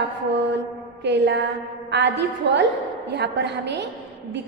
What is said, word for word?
फल, केला आदि फल यहाँ पर हमें दिख